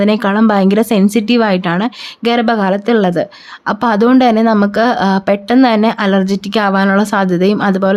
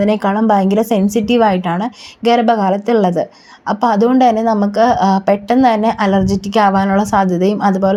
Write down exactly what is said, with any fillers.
അതിനേക്കാളും ഭയങ്കര സെൻസിറ്റീവായിട്ടാണ് ഗർഭകാലത്തുള്ളത്. അപ്പോൾ അതുകൊണ്ട് തന്നെ നമുക്ക് പെട്ടെന്ന് തന്നെ അലർജിറ്റിക് ആവാനുള്ള സാധ്യതയും അതുപോലെ